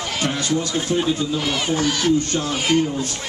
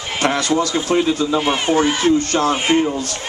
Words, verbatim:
Pass was completed to number forty-two, Sean Fields.